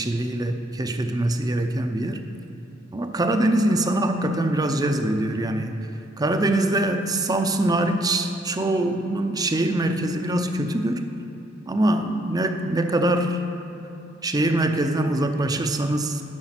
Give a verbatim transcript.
kişiliğiyle keşfedilmesi gereken bir yer. Ama Karadeniz insanı hakikaten biraz cezbediyor. Yani Karadeniz'de Samsun hariç çoğunun şehir merkezi biraz kötüdür. Ama ne, ne kadar şehir merkezinden uzaklaşırsanız